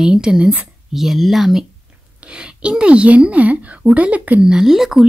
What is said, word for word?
Maintenance எல்லாமே. இந்த எண்ணெய் உடலுக்கு நல்ல